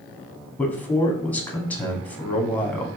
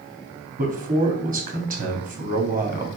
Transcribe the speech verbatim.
But Fort was content for a while.